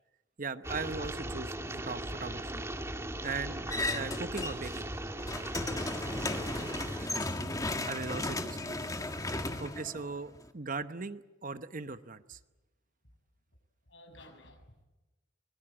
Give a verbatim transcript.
Yeah, I will also choose photog- photography and uh, cooking or baking. I will also choose. Okay, so gardening or the indoor plants.